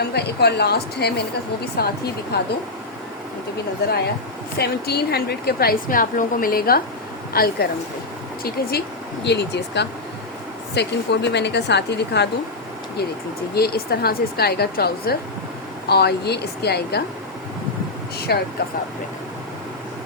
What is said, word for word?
का एक और लास्ट है, मैंने कहा वो भी साथ ही दिखा दूँ, मुझे भी नज़र आया। सेवनटीन हंड्रेड के प्राइस में आप लोगों को मिलेगा अलकरम पे, ठीक है जी। ये लीजिए, इसका सेकंड कोट भी मैंने कहा साथ ही दिखा दूँ। ये देख लीजिए, ये इस तरह से इसका आएगा ट्राउज़र और ये इसके आएगा शर्ट का फैब्रिक।